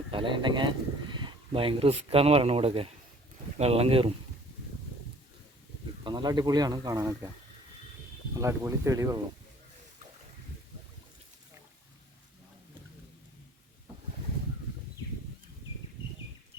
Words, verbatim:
തലയുണ്ടെങ്കിൽ ഭയങ്കര റിസ്ക്കാന്ന് പറയണം. ഇവിടെയൊക്കെ വെള്ളം കയറും. ഇപ്പം നല്ല അടിപൊളിയാണ് കാണാനൊക്കെ, നല്ല അടിപൊളി ചെടി വെള്ളം.